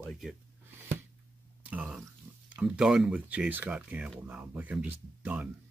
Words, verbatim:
like it. Um, I'm done with J. Scott Campbell now. Like, I'm just done.